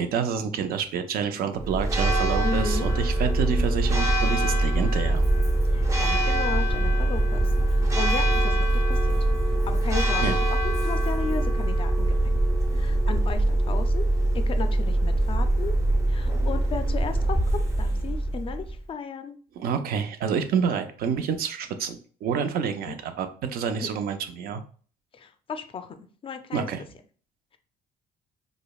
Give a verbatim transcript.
Das ist ein Kinderspiel. Jennifer on the Block, Jennifer Lopez. Mhm. Und ich wette, die Versicherungspolice ist legendär. Ja, genau, Jennifer Lopez. Und ja, das ist wirklich passiert. Aber keine Sorge, ja. Auch ein paar seriöse Kandidaten gepäck. An euch da draußen, ihr könnt natürlich mitraten. Und wer zuerst drauf kommt, darf sich innerlich feiern. Okay, also ich bin bereit. Bring mich ins Schwitzen oder in Verlegenheit. Aber bitte sei nicht so gemein zu mir. Versprochen. Nur ein kleines okay. bisschen.